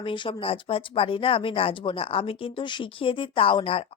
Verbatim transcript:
আমি এসব নাচ-ফাচ পারি না, আমি নাচবো না। আমি কিন্তু শিখিয়ে দিই তাও না।